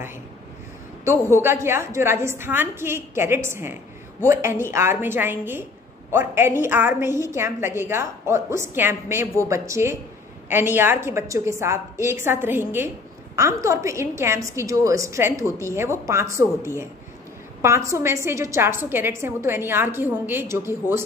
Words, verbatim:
है। तो होगा क्या, जो राजस्थान के कैडेट्स हैं वो एन ई आर में जाएंगे और एन ई आर में ही कैंप लगेगा और उस कैंप में वो बच्चे एन ई आर के बच्चों के साथ एक साथ रहेंगे। आमतौर पे इन कैंप्स की जो स्ट्रेंथ होती है वो पाँच सौ होती है। पाँच सौ में से जो चार सौ कैडेट्स हैं वो तो एन ई आर की होंगे जो कि होस्ट